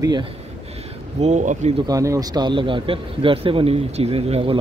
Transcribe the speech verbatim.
है वो अपनी दुकानें और स्टॉल लगाकर घर से बनी चीज़ें जो है वो